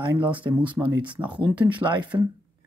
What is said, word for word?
Einlass, den muss man jetzt nach unten schleifen.